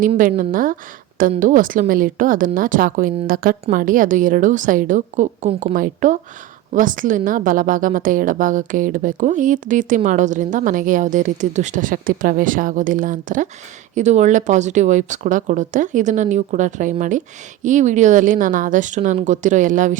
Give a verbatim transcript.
ನಿಂಬೆಹಣ್ಣನ್ನು ತಂದು ಹೊಸ್ಲು ಮೇಲಿಟ್ಟು ಅದನ್ನು ಚಾಕುವಿಂದ ಕಟ್ ಮಾಡಿ ಅದು ಎರಡೂ ಸೈಡು ಕುಂಕುಮ ಇಟ್ಟು ಹೊಸ್ಲಿನ ಬಲಭಾಗ ಮತ್ತು ಎಡಭಾಗಕ್ಕೆ ಇಡಬೇಕು. ಈ ರೀತಿ ಮಾಡೋದ್ರಿಂದ ಮನೆಗೆ ಯಾವುದೇ ರೀತಿ ದುಷ್ಟಶಕ್ತಿ ಪ್ರವೇಶ ಆಗೋದಿಲ್ಲ ಅಂತಾರೆ. ಇದು ಒಳ್ಳೆ ಪಾಸಿಟಿವ್ ವೈಬ್ಸ್ ಕೂಡ ಕೊಡುತ್ತೆ. ಇದನ್ನು ನೀವು ಕೂಡ ಟ್ರೈ ಮಾಡಿ. ಈ ವಿಡಿಯೋದಲ್ಲಿ ನಾನು ಆದಷ್ಟು ನನಗೆ ಗೊತ್ತಿರೋ ಎಲ್ಲ ವಿಷಯ